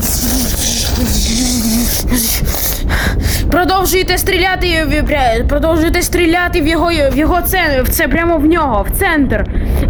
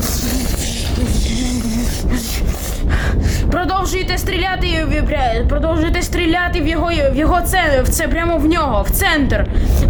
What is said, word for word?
Продовжуйте стріляти, продовжуйте стріляти в його, в його центр, в це прямо в нього, в центр.